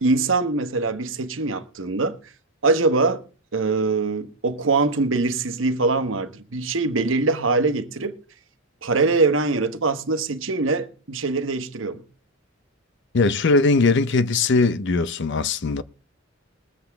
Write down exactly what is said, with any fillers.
İnsan mesela bir seçim yaptığında acaba e, o kuantum belirsizliği falan vardır. Bir şeyi belirli hale getirip paralel evren yaratıp aslında seçimle bir şeyleri değiştiriyor mu? Ya Schrödinger'in kedisi diyorsun aslında.